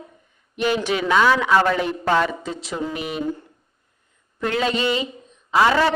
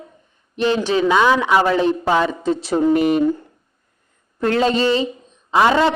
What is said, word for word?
என்று நான் அவளை பார்த்து சொன்னேன். பிள்ளையே, அற